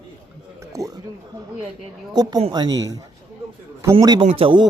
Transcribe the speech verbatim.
꽃, 꽃봉 아니 봉우리 봉자 오